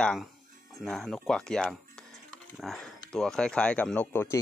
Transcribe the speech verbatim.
างนะนกกวักยางนะตัวคล้ายๆกับนกตัวจริง